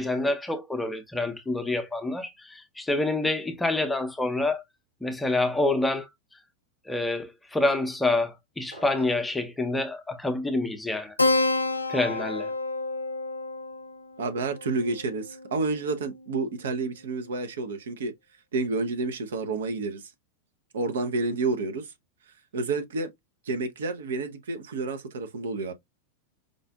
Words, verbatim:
gezenler çok paralı tren turları yapanlar. İşte benim de İtalya'dan sonra mesela oradan e, Fransa, İspanya şeklinde akabilir miyiz yani trenlerle? Abi her türlü geçeriz. Ama önce zaten bu İtalya'yı bitirmemiz bayağı şey oluyor. Çünkü dediğim gibi önce demiştim sana Roma'ya gideriz. Oradan Venedik'e uğruyoruz. Özellikle yemekler Venedik ve Floransa tarafında oluyor abi.